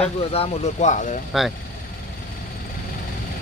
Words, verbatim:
Vừa ra một lượt quả rồi đấy. Này.